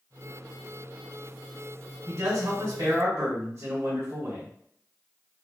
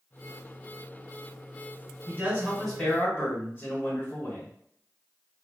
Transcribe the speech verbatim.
He does help us bear our burdens in a wonderful way.